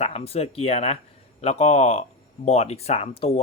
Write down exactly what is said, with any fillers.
สามเสื้อเกียร์นะแล้วก็บอร์ดอีกสามตัว